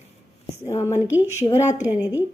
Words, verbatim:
మనకి శివరాత్రి అనేది